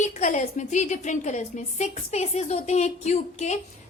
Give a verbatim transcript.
Colours में, three different colours में। Six faces होते हैं क्यूब के,